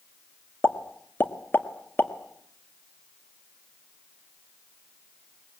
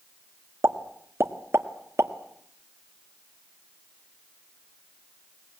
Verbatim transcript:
(no speech)